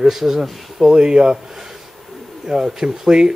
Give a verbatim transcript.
This isn't fully uh, uh, complete.